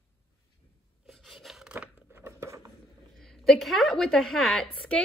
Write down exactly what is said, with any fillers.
The cat with the hat skates